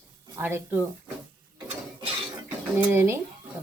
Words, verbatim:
আর একটু নেড়ে নিই।